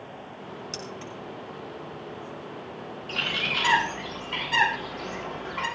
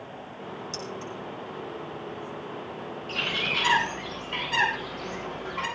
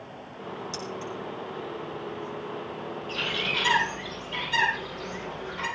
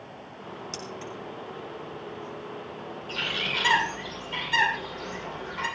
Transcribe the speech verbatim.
(no speech)